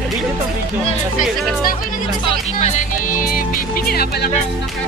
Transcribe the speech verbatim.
Video to video. Kasi pogi pala ni Bibi, kaya pala kang